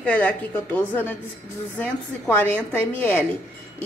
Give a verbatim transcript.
aqui que eu tô usando é de duzentos e quarenta mililitros.